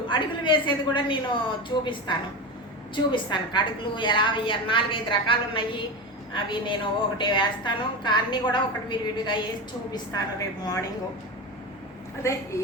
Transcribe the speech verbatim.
అడుగులు వేసేది కూడా నేను చూపిస్తాను చూపిస్తాను అడుగులు ఎలా వేయాలి. నాలుగైదు రకాలు ఉన్నాయి, అవి నేను ఒకటి వేస్తాను. అన్నీ కూడా ఒకటి విడివిడిగా వేసి చూపిస్తాను రేపు మార్నింగ్. అదే